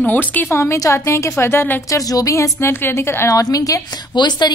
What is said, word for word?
notes के form में चाहते हैं कि फर्दर लेक्चर जो भी हैं स्नेल क्लिनिकल एनाटॉमी के वो इस तरीके